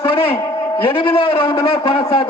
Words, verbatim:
ఎనిమిదవ రౌండ్ లో కొనసాగు